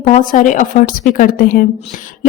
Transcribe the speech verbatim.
बहुत सारे एफर्ट्स भी करते हैं।